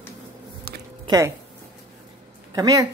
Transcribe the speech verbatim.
Okay. Come here.